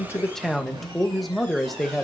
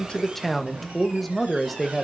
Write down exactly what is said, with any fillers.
to the town and told his mother, as they had